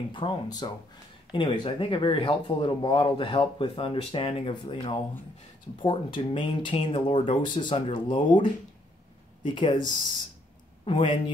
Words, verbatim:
prone. So anyways, I think a very helpful little model to help with understanding of, you know, it's important to maintain the lordosis under load, because when you